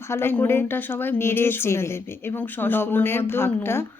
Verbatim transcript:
ভালো করে নুনটা সবাই নেড়ে চেড়ে দেবে এবং সসগুলোর মধ্যে নুন